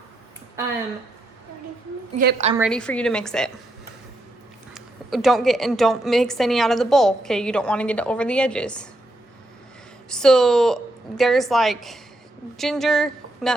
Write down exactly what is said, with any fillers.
Um, yep, I'm ready for you to mix it. Don't get and don't mix any out of the bowl, okay? You don't want to get it over the edges. So there's like ginger,